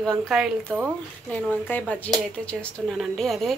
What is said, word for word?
వంకాయలతో నేను వంకాయ బజ్జీ అయితే చేస్తున్నానండి. అదే